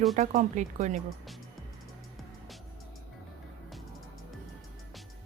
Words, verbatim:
দুটা কমপ্লিট করে নেব।